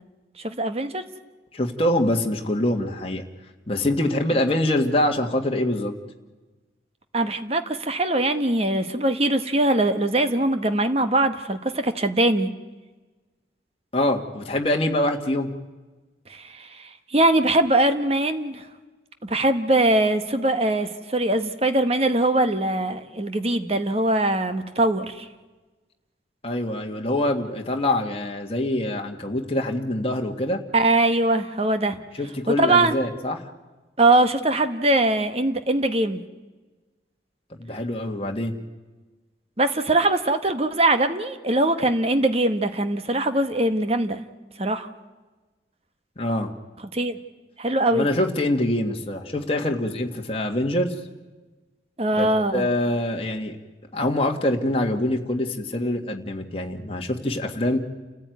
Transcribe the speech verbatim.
شفت افنجرز؟ شفتهم بس مش كلهم الحقيقة. بس انت بتحب الافينجرز ده عشان خاطر ايه بالظبط؟ انا بحبها، قصه حلوه يعني، سوبر هيروز فيها ل- لزاز، هم متجمعين مع بعض، فالقصه كانت شداني. اه، وبتحب انهي بقى واحد فيهم؟ يعني بحب ايرون مان، بحب آه، سوبر آه، سوري، قصدي سبايدر مان اللي هو ال- الجديد ده اللي هو متطور. ايوه ايوه، اللي هو بيبقى يطلع آه، زي عنكبوت كده حديد من ظهره وكده. ايوه هو ده. شفتي كل وطبعا الاجزاء صح؟ اه شفت لحد اند اند جيم. طب ده حلو قوي. وبعدين؟ بس بصراحه، بس اكتر جزء عجبني اللي هو كان اند جيم ده، كان بصراحه جزء من جامده بصراحه. اه، خطير، حلو وانا قوي. شفت اند جيم الصراحه، شفت اخر جزئين في, في افنجرز. بس اه آه يعني هما اكتر اتنين عجبوني في كل السلسله اللي اتقدمت، يعني ما شفتش افلام